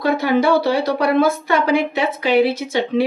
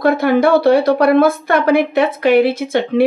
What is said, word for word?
cooker थंड होतोय तोपर्यंत मस्त आपण एक त्याच कैरीची चटणी